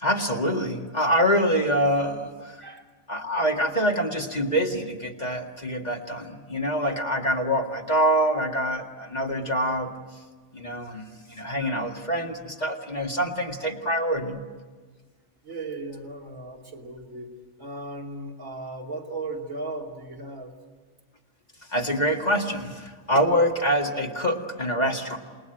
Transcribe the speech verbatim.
Absolutely. I, I really uh I, I like I feel like I'm just too busy to get that to get that done. You know, like I gotta walk my dog, I got another job, you know, and you know, hanging out with friends and stuff. You know, some things take priority. Yeah, yeah, yeah. No, no, no, absolutely. And uh, what other job do you have? That's a great question. I work as a cook in a restaurant.